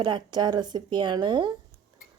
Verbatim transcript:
ഒരു അച്ചാർ റെസിപ്പിയാണ്.